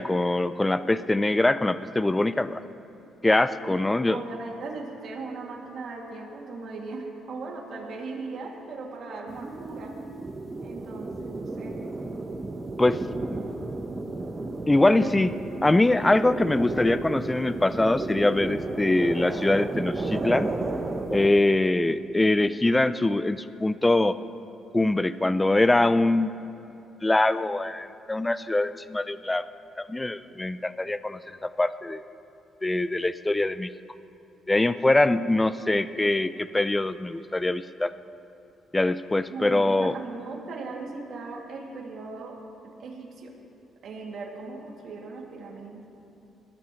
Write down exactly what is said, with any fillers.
con, con la peste negra, con la peste burbónica, ¡guau! Qué asco, ¿no? Yo Obviamente, si tú tuvieras una máquina del tiempo, tú no dirías, o bueno, tal vez irías, pero para dar una cura. Entonces, no sé. Pues igual y sí. A mí algo que me gustaría conocer en el pasado sería ver este, la ciudad de Tenochtitlan, eh, erigida en su, en su punto cumbre, cuando era un lago, eh, una ciudad encima de un lago. A mí me, me encantaría conocer esa parte de, de, de la historia de México. De ahí en fuera no sé qué, qué periodos me gustaría visitar ya después, Bueno, mira, a mí pero me gustaría visitar el periodo egipcio, eh, ver cómo construyeron las pirámides.